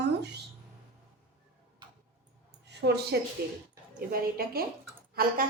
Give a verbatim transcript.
চামচ সরষের তেল। এবার এটাকে হালকা